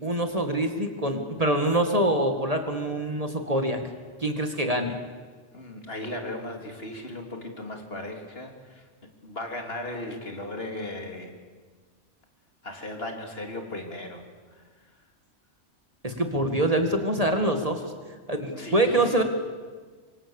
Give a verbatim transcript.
Un oso grizzly con, perdón, un oso polar con un oso Kodiak. ¿Quién crees que gane? Mm, Ahí la veo más difícil, un poquito más pareja. Va a ganar el que logre hacer daño serio primero. Es que por Dios, ¿has visto cómo se agarran los osos? Eh, Puede que no Sí, se,